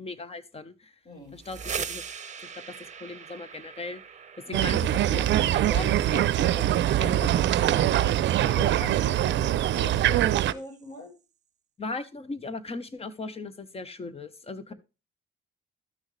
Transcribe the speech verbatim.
mega heiß dann. Mhm. Dann staut sich das. Ich glaube, das ist das Problem im Sommer generell. Deswegen war ich noch nicht, aber kann ich mir auch vorstellen, dass das sehr schön ist. Also kann